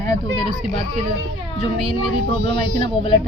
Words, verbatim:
है। तो फिर उसके बाद फिर जो मेन मेरी प्रॉब्लम आई थी ना वो वाला